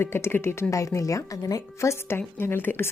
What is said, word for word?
Ticket കിട്ടിയിട്ടുണ്ടായിരുന്നില്ല. അങ്ങനെ first time ഞങ്ങൾ